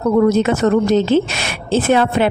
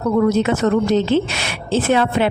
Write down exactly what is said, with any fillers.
गुरुजी का स्वरूप देगी। इसे आप